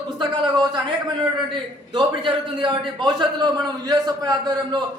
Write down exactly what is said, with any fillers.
పుస్తకాలు కావచ్చు అనేకమైనటువంటి దోపిడీ జరుగుతుంది. కాబట్టి భవిష్యత్తులో మనం యుఎస్ఎఫ్ఐ ఆధ్వర్యంలో